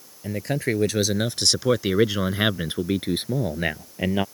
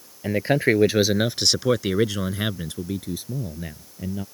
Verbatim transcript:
And the country which was enough to support the original inhabitants will be too small now, and not